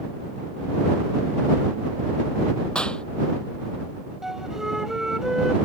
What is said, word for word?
(no speech)